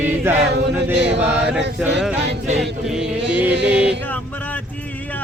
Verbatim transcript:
जाऊन देवा रक्षकांचे केले.